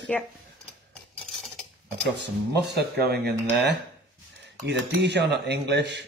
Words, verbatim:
Yep. I've got some mustard going in there, either Dijon or English.